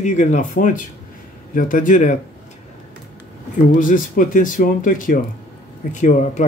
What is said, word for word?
Liga ele na fonte, já está direto. Eu uso esse potenciômetro aqui, ó. Aqui, ó, a